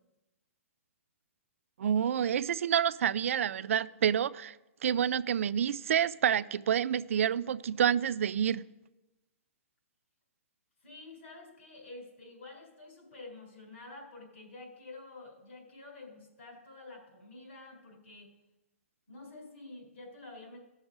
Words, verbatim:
Oh, ese sí no lo sabía, la verdad, pero qué bueno que me dices para que pueda investigar un poquito antes de ir. Sí, sabes que este igual estoy súper emocionada porque ya quiero, ya quiero degustar toda la comida, porque no sé si ya te lo había mencionado